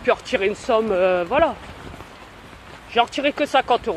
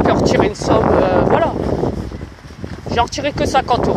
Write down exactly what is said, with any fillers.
pu retirer une somme, euh, voilà. J'ai retiré que cinquante euros.